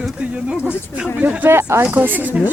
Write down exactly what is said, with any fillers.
Ve alkolsüz mü?